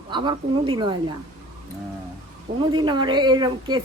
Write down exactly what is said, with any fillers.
আমার কোনোদিন হয় না, কোনোদিন আমার এরকম কেস